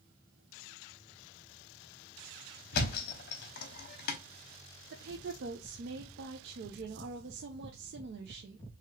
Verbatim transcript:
The paper boats made by children are of a somewhat similar shape.